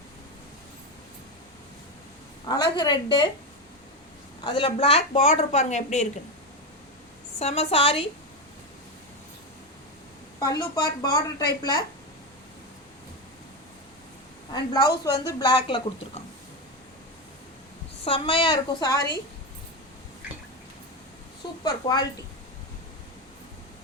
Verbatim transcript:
அழகு ரெட்டு, அதில் black border பாருங்கள் எப்படி இருக்குன்னு. செம சாரி. பல்லு பார்ட் பார்டர் டைப்பில் அண்ட் ப்ளவுஸ் வந்து பிளாக்கில் கொடுத்துருக்கோம். செம்மையாக இருக்கும் சாரி. Super quality.